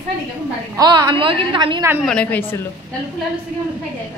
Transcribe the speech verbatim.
অ মই কিন্তু আমি আমি বনাই খাইছিলো